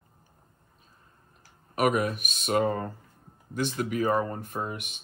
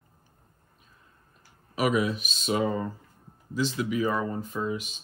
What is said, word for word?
Okay, so this is the B R one first.